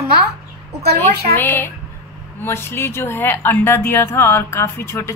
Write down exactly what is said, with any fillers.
इसमें मछली जो है अंडा दिया था और काफी छोटे